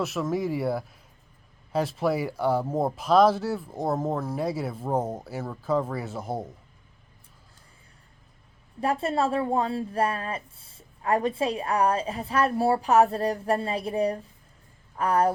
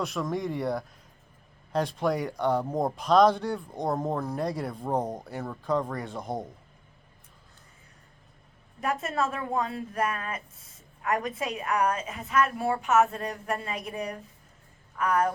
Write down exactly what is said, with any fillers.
social media has played a more positive or a more negative role in recovery as a whole? That's another one that I would say uh, has had more positive than negative. Uh,